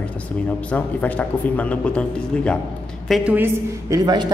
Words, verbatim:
Está subindo a opção e vai estar confirmando no botão de desligar. Feito isso, ele vai estar